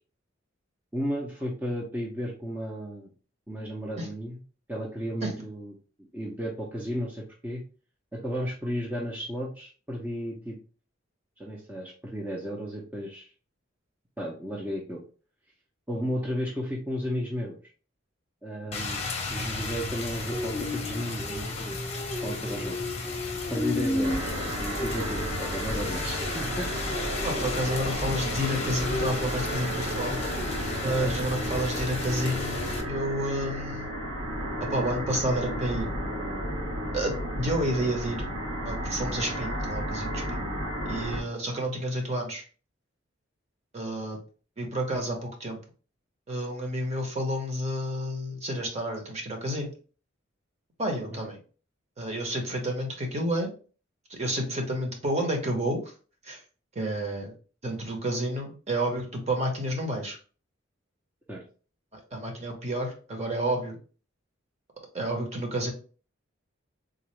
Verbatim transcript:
Uma foi para para ir beber com uma, uma ex-namorada minha, que ela queria muito ir beber para o casino, não sei porquê. Acabámos por ir jogar nas slots, perdi tipo, já nem sei, acho que perdi dez euros e depois pá, larguei aquilo. Houve uma outra vez que eu fui com uns amigos meus, ahm, e joguei também a ver qual que é o casino, qual que era o jogo. Perdi dez euros. E depois eu digo, pá, agora não. Não, por acaso agora falas de ir a casino, estava a falar bastante com o pessoal. Mas agora que falas de ir a casino, eu. Uh, opá, o ano passado era para ir. Uh, deu a ideia de ir, uh, porque fomos a Espinho, lá ao casino de Espinho. E, uh, só que eu não tinha dezoito anos. Uh, e por acaso há pouco tempo, uh, um amigo meu falou-me de dizer este horário temos que ir ao casino. Pá, e eu também. Uh, eu sei perfeitamente o que aquilo é, eu sei perfeitamente para onde é que eu vou, que é dentro do casino. É óbvio que tu para máquinas não vais. Certo. A máquina é o pior, agora é óbvio. É óbvio que tu no casino